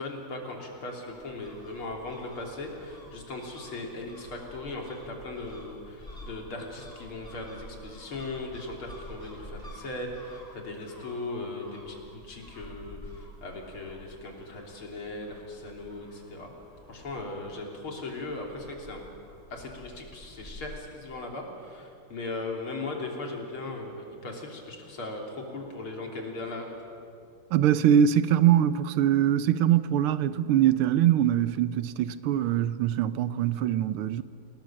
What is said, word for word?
Pas quand tu passes le pont, mais vraiment avant de le passer. Juste en dessous, c'est N X Factory. En fait, tu as plein de, d'artistes qui vont faire des expositions, des chanteurs qui vont venir faire des scènes, tu as des restos, euh, des petites boutiques euh, avec euh, des trucs un peu traditionnels, artisanaux, et cetera. Franchement, euh, j'aime trop ce lieu. Après, c'est vrai que c'est assez touristique parce que c'est cher ce qui se vend là-bas. Mais euh, même moi, des fois, j'aime bien euh, y passer parce que je trouve ça trop cool pour les gens qui aiment bien l'art. Ah bah c'est c'est clairement euh, pour ce c'est clairement pour l'art et tout qu'on y était allé. Nous, on avait fait une petite expo. Euh, je me souviens pas encore une fois du nom de,